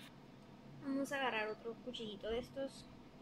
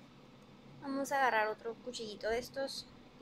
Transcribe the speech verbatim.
Vamos a agarrar otro cuchillito de estos